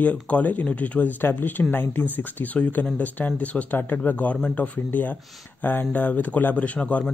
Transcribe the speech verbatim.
college, you know, it was established in nineteen sixty. So you can understand this was started by Government of India and uh, with the collaboration of Government